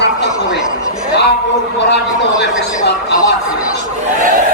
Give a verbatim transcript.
হবে, আর পরাজিত হলে বেশিরভাগ আবার ফিরে আসবে।